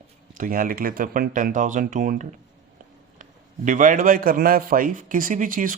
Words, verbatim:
तो यहाँ लिख लेते हैं अपन ten thousand two hundred. Divide by करना है फाइव, किसी भी चीज़